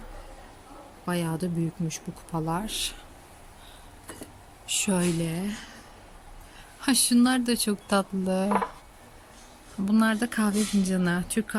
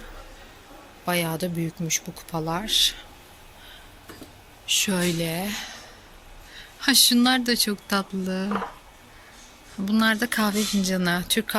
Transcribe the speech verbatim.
Bayağı da büyükmüş bu kupalar. Şöyle. Ha şunlar da çok tatlı. Bunlar da kahve fincanı. Türk